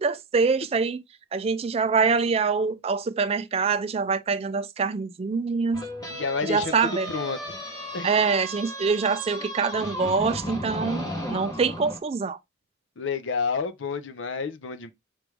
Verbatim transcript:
quarta, sexta, aí a gente já vai ali ao, ao supermercado, já vai pegando as carnezinhas. Já vai já sabe. Tudo pronto. É, a gente, eu já sei o que cada um gosta, então não tem confusão. Legal, bom demais, bom demais.